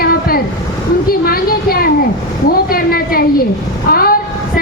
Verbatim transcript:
यहाँ पर उनकी मांगे क्या है वो करना चाहिए। और